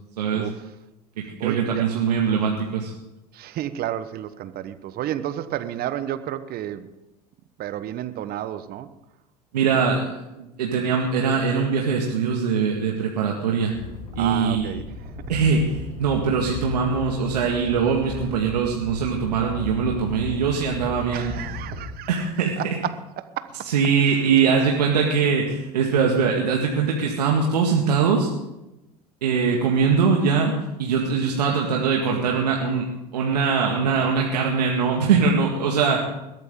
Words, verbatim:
¿sabes? Que creo que Oye, también ya. son muy emblemáticos. Sí, claro, sí, los cantaritos. Oye, entonces terminaron, yo creo que, pero bien entonados, ¿no? Mira, eh, tenía, era, era un viaje de estudios de, de preparatoria Ah, ok. y eh, no, pero sí tomamos, o sea, y luego mis compañeros no se lo tomaron y yo me lo tomé y yo sí andaba bien. Sí, y haz de cuenta que, espera, espera, haz de cuenta que estábamos todos sentados eh, comiendo ya y yo, yo estaba tratando de cortar una, un- una, una, una carne, ¿no? Pero no, o sea...